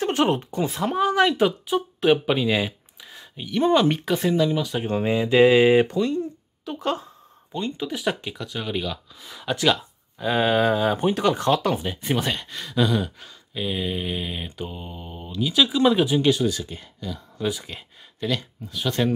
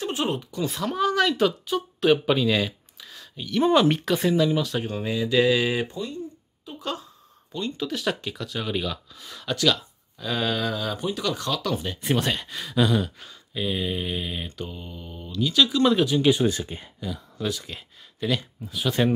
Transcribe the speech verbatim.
でもちょっとこのサマーナイトはちょっとやっぱりね、今はみっか戦になりましたけどね。で、ポイントかポイントでしたっけ勝ち上がりが。あ、違う。えー、ポイントから変わったんですね。すいません。えーと、に着までが準決勝でしたっけうん、そうでしたっけでね、初戦の